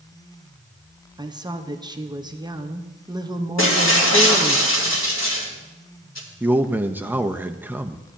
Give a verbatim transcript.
I saw that she was young, little more than forty. The old man's hour had come.